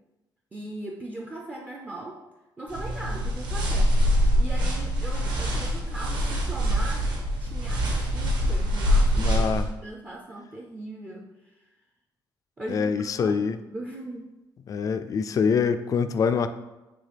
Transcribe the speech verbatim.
E pedi um café normal. Não tomei nada, pedi um café. E aí eu, eu fui no carro e tomar, tinha açúcar. Nossa, ah. sensação terrível. Hoje É isso aí. É, isso aí é quando tu vai numa